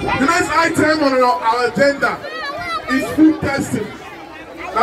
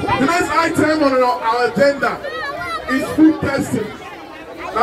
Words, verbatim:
The next item on our agenda is food testing.